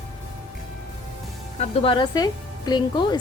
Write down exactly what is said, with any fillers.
अब दोबारा से क्लिंग को